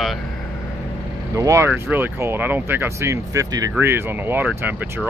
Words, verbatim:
Uh, the water is really cold. I don't think I've seen fifty degrees on the water temperature